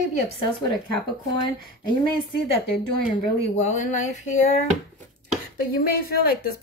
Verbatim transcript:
may be obsessed with a Capricorn, and you may see that they're doing really well in life here, but you may feel like this